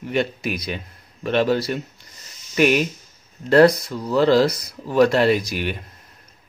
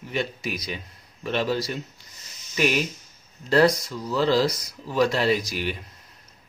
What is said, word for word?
વ્યક્તિ છે, બરાબર છે, તે દસ વર્ષ વધારે જીવે,